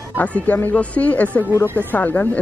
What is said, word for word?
Así que amigos, sí, es seguro que salgan.